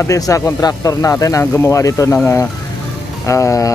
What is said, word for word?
natin sa contractor natin ang gumawa dito ng uh, uh,